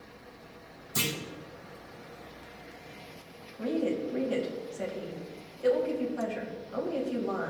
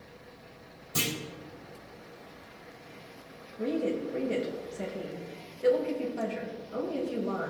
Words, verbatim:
Read it, read it, said he. It will give you pleasure. Only a few lines.